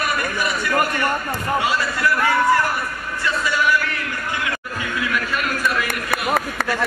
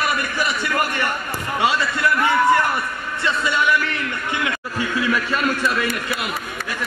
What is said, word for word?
بالكرة الواضحة بعد الكلام هي امتياز جس العالمين كل في كل مكان. متابعينا الكرام